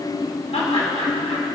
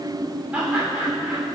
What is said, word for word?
(no speech)